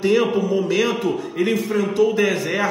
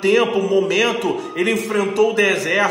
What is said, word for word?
tempo, momento, ele enfrentou o deserto.